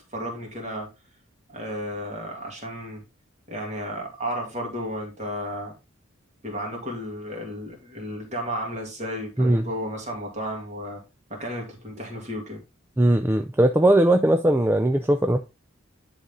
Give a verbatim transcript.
تفرّجني كده آآ عشان يعني أعرف برضه أنت بيبقى عندكم ال ال الجامعة عاملة إزاي ج إمم. جوّه مثلًا مطاعم والمكان اللي أنتم بتمتحنوا فيه وكده؟ إمم، إمم. طب أنت فاضي دلوقتي مثلًا نيجي نشوفها نروح